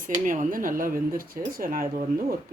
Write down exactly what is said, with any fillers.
சேமியா வந்து நல்லா வெந்துருச்சு. ஸோ நான் இது வந்து ஒரு